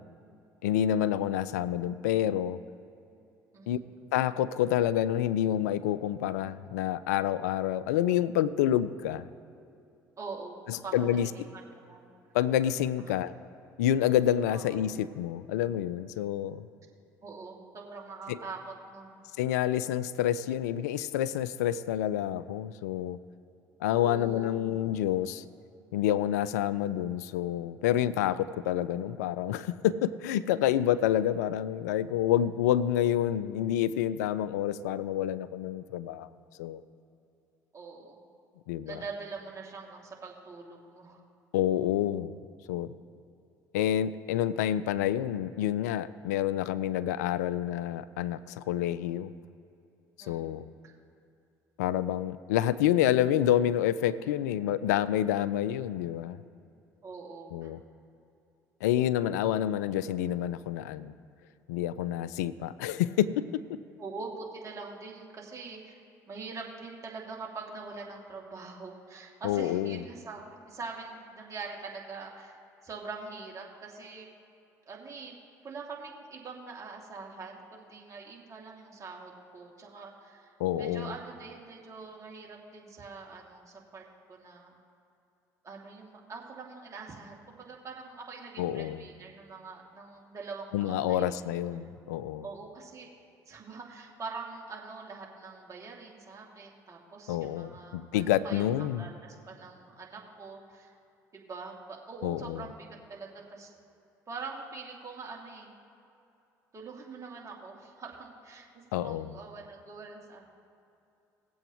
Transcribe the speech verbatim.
Hindi naman ako nasama dun, pero yung Mhm. takot ko talaga nun hindi mo maikukumpara na araw-araw, alam mo yung 'pag tulog ka Oo, tas 'pag napapangiti nagisi ka naman. 'pag nagising ka, yun agad ang nasa Oo. isip mo, alam mo yun? So Oo, sobrang si nakakatakot 'no? senyales ng stress yun, eh, may stress na stress talaga ako. So, awa naman ng Oo. Diyos, hindi ako nasama dun, so pero yung takot ko talaga nun parang kakaiba talaga, parang sabi ko, "Wag wag ngayon, hindi ito yung tamang oras para mawalan ako ng trabaho." So Oo, 'di ba? nadadala mo na siya hanggang sa pagtulog mo. Oo. So, eh eh, nung time pa na yun, yun nga meron na kaming nag-aaral na anak sa kolehiyo. So Mm. para bang lahat yun, eh, alam mo yun domino effect yun, eh, ma damay-damay yun, 'di ba? Oo. Oo. Ay yun naman, awa naman ng Diyos hindi naman ako naano, hindi ako nasipa. Oo, buti na lang din kasi mahirap din talaga kapag nawalan ng trabaho. Kasi yun nga Oo. sa'min sa'min nangyari talaga sobrang hirap kasi ano, eh, wala kaming ibang naaasahan kundi nga yun nga lang yung sahod ko. Tsaka medyo Oo. ano din, medyo mahirap din sa ano, sa part ko na ano, yung ma ako lang yung inaasahan. Kumbaga parang ako yung naging Oo. breadwinner ng mga ng dalawang Nung mga taon na oras na yun. yun, oo. Oo, kasi sa ba parang ano, lahat ng bayarin sa'kin tapos yung Oo, mga ano bigat pa, yung mga nun. gatas pa ng anak ko, 'di ba? Pa oo, sobrang Oo. bigat talaga ta's parang feeling ko nga ano, eh, tulungan mo naman ako, parang gusto kong Oo. mawalan gawan sa